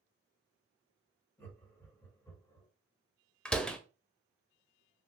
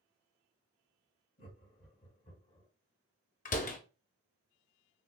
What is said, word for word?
(no speech)